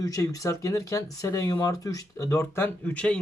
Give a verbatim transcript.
üçe yükseltgenirken selenyum artı üç, dörtten üçe